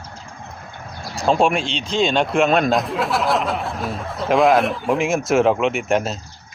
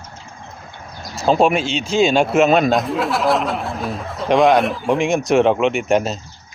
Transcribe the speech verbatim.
ของผมนี่อีที่นะเครื่องมันนะแต่ว่าผมมีเงินซื้อดอกรถดีแต่เนี่ย